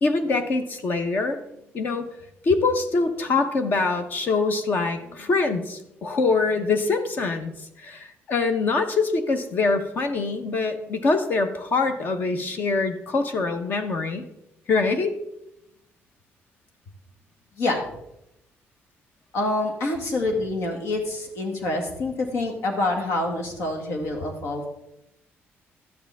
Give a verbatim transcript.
Even decades later, you know, people still talk about shows like Friends or The Simpsons. And not just because they're funny, but because they're part of a shared cultural memory, right? Yeah, um, absolutely. You know, it's interesting to think about how nostalgia will evolve